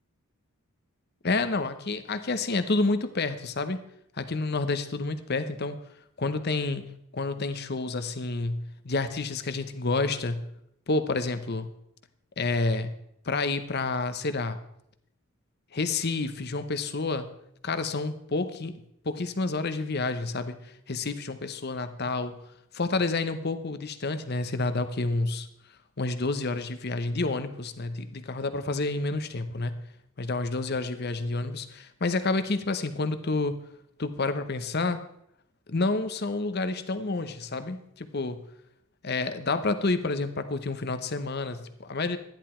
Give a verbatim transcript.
É, não, aqui, aqui assim, é tudo muito perto, sabe? Aqui no Nordeste é tudo muito perto, então quando tem, quando tem shows assim de artistas que a gente gosta, pô, por exemplo, é, pra ir pra, sei lá, Recife, João Pessoa, cara, são pouqui, pouquíssimas horas de viagem, sabe? Recife, João Pessoa, Natal, Fortaleza ainda é um pouco distante, né? Sei lá, dá o quê? Uns, umas doze horas de viagem de ônibus, né? De, de carro dá pra fazer em menos tempo, né? Mas dá umas doze horas de viagem de ônibus. Mas acaba que, tipo assim, quando tu, tu para pra pensar, não são lugares tão longe, sabe? Tipo, é, dá pra tu ir, por exemplo, pra curtir um final de semana. Tipo, a maioria